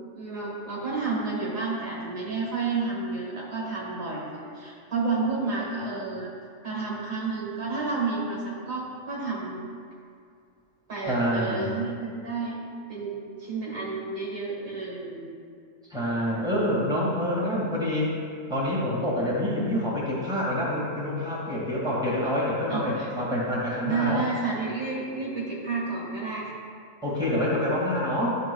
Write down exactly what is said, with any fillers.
คือเราเราก็ทำกันอยู่บ้างแต่อาจจะไม่ได้ค่อยได้ทำเยอะแล้วก็ทำบ่อยค่ะพอบอลพูดมาก็เออเราทำครั้งหนึ่งก็ถ้าเรามีโทรศัพท์ก็ก็ทำไปใชแบบเออ่ให้มันได้เป็นชิ้นเป็นอันเยอะๆไปเลยใช่เออเนาะเออนั่นพอดีตอนนี้ฝนตกอ่ะเดี๋ยวพี่เดี๋ยวพี่ขอไปเก็บผ้าก่อนนะไม่ไม่รู้ผ้าเปียกเยอะเปล่าเดี๋ยวเดี๋ยวเอาไว้เดี๋ยวค่อยมาแบ่งมาแบ่งปันกันครั้งหได้น้าเนาะได้ค่ะรีบรีบรีบไปเก็บผ้าก่อนก็ได้ค่ะโอเคเดี๋ยวไว้คุยกันรอบหน้าเนาะ